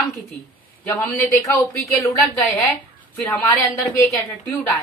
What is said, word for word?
की थी। जब हमने देखा ओपी के लुढ़क गए हैं, फिर हमारे अंदर भी एक एटीट्यूड आया।